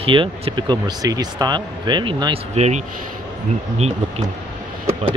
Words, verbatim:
Here, typical Mercedes style. Very nice, very neat looking. But